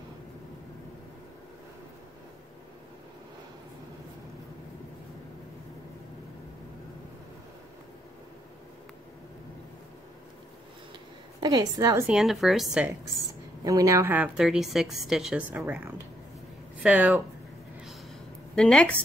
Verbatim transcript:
Okay, so that was the end of row six, and we now have thirty-six stitches around. So the next